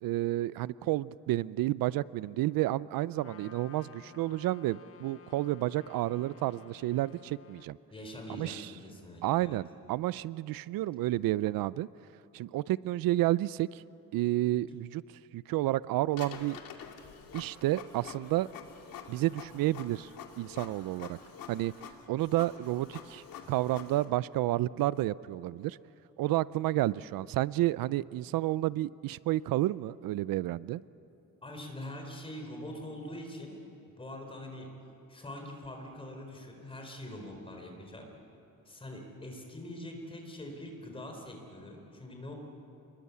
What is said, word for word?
Ee, hani kol benim değil, bacak benim değil ve an- aynı zamanda inanılmaz güçlü olacağım ve bu kol ve bacak ağrıları tarzında şeyler de çekmeyeceğim. Ama ş- Yaşamayacaksın kesinlikle, aynen. evet. Ama şimdi düşünüyorum öyle bir evren abi. Şimdi o teknolojiye geldiysek e, vücut yükü olarak ağır olan bir iş de aslında bize düşmeyebilir insanoğlu olarak. Hani onu da robotik kavramda başka varlıklar da yapıyor olabilir. O da aklıma geldi şu an. Sence hani insanoğluna bir iş payı kalır mı öyle bir evrende? Abi şimdi her şey robot olduğu için bu arada hani şu anki fabrikaları düşün. Her şeyi robotlar yapacak. Hani eskimeyecek tek şey bir gıda sektörü. Çünkü ne